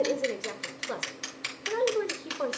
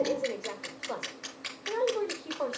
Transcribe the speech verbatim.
isn't exactly pleasant, but I'm going to keep on